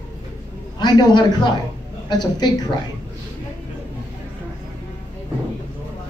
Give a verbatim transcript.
I know how to cry. That's a fake cry.